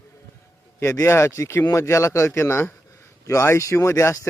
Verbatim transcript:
या देहाची किंमत ज्याला कळते ना, जो आयसीयू मध्ये असते